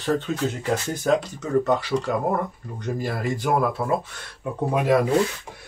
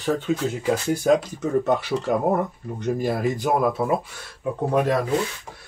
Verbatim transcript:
seul truc que j'ai cassé, c'est un petit peu le pare-choc avant, là. Donc j'ai mis un rideau en attendant. Donc on m'en est un autre.